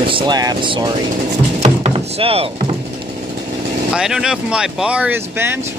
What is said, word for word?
slab, sorry. So, I don't know if my bar is bent